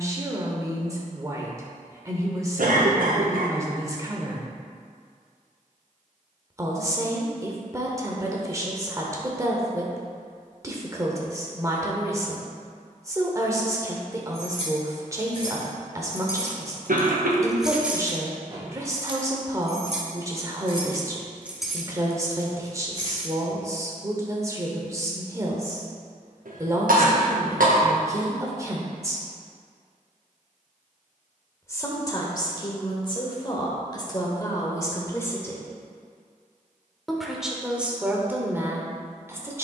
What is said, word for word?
Shiro means white, and he was separated because of his color. All the same, if bad-tempered officials had to be dealt with, difficulties might have arisen, so Ursus kept the honest wolf chained up as much as possible. In Bedfordshire, Resthouse and Park, which is a whole district, enclosed by ditches, swamps, woodlands, rivers, and hills, belongs to Henry, the King of Kent. Sometimes the king went so far as to avow his complicity. Untouchables worked on man as the